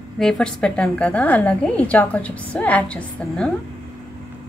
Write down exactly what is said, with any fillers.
Wafers పెట్టాను కదా, అలాగే ఈ చాకో చిప్స్ యాడ్ చేస్తున్నా.